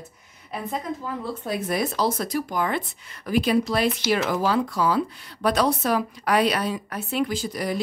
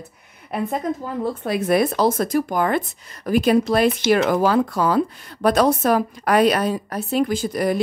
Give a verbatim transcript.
And second one looks like this, also two parts. We can place here uh, one cone, but also I, I, I think we should uh,